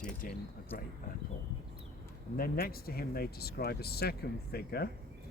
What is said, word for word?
in a great battle. And then next to him they describe a second figure